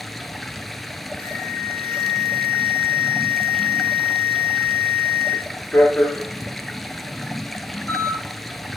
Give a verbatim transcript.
Director.